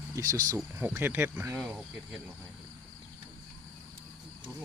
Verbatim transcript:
อิซูซุหกเฮ็ดเฮ็ดนะเออหกเฮ็ดเฮ็ดหรอ